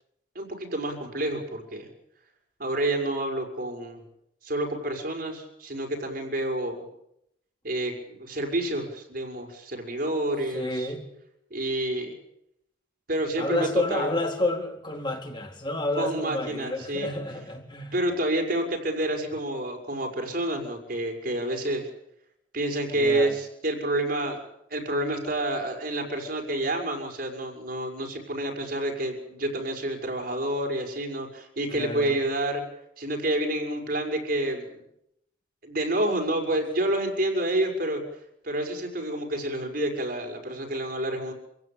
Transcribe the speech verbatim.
Un poquito más complejo porque ahora ya no hablo con solo con personas, sino que también veo eh, servicios, digamos, servidores, Sí. y, pero siempre me Hablas con, toca hablas con, con máquinas, ¿no? Hablas con con máquinas, máquinas. sí, pero todavía tengo que atender así como, como a personas, ¿no? Que, que a veces piensan que Ya. es que el problema, el problema está en la persona que llaman, o sea, no, no, no se ponen a pensar de que yo también soy un trabajador y así, ¿no? Y que les voy a Claro. ayudar, sino que ya vienen en un plan de que, de enojo, ¿no? Pues yo los entiendo a ellos, pero, pero a veces siento que como que se les olvida que la, la persona que le van a hablar es un